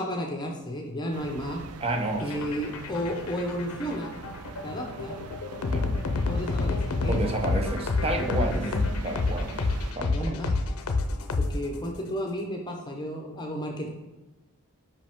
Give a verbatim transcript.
para quedarse, ya no hay más. Ah, no. Y, o, o evoluciona, se adapta, o desaparece. O desapareces, tal cual, tal cual. Tal cual. Porque ponte tú, a mí me pasa, yo hago marketing.